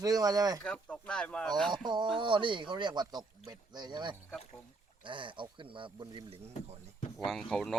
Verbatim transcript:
ซื้อมาใช่ไหมครับตกได้มาอ๋อนี่เขาเรียกว่าตกเบ็ดเลยใช่ไหมครับผมเอาขึ้นมาบนริมหลิงก่อนนี่วางเขาน